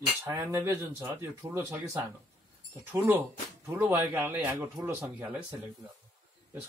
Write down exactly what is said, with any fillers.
यो छयानब्बे जुन छ त्यो ठुलो छ कि सानो, त ठुलो ठुलो भएको कारणले यहाँको ठुलो संख्यालाई सेलेक्ट गर्नु।